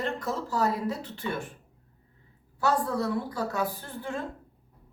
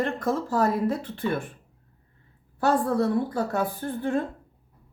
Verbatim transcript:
kalıp halinde tutuyor. Fazlalığını mutlaka süzdürün.